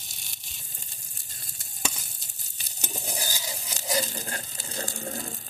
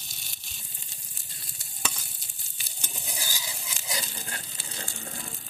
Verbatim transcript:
(no speech)